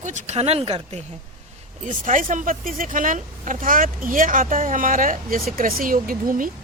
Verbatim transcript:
कुछ खनन करते हैं। स्थायी संपत्ति से खनन अर्थात ये आता है हमारा जैसे कृषि योग्य भूमि,